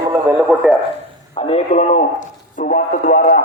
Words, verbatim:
వెళ్ళగొట్టారు. అనేకులను సువార్త ద్వారా